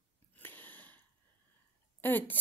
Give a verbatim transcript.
Evet,